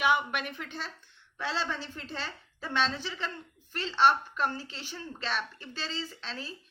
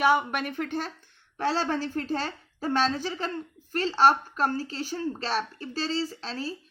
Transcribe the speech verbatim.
क्या बेनिफिट है? पहला बेनिफिट है the manager can fill up communication gap if there is any